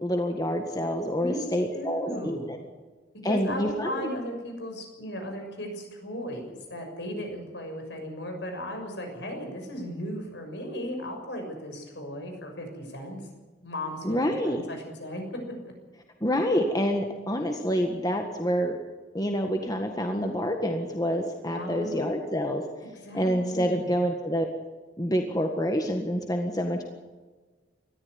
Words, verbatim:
little yard sales or Me estate sales even, too, because and I you would buy find other people's you know, other kids' toys that they didn't play with anymore, but I was like, "Hey, this is new for me, I'll play with this toy for fifty cents." Mom's fifty Right. cents, I should say. Right, and honestly, that's where, you know, we kinda found the bargains was at those Yup. yard sales, and instead of Exactly. going to the big corporations and spending so much